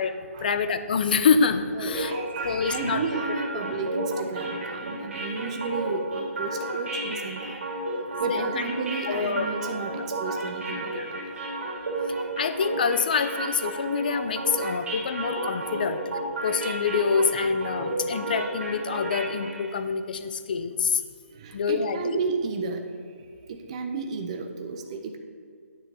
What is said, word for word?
private account. So it's not a public Instagram account. And I usually uh, post coachings and that. But uh, thankfully, I am also not exposed to anything negative. I think also I feel social media makes uh, people more confident, posting videos and uh, interacting with other improve communication skills. Do you It can agree? be either. It can be either of those. They, it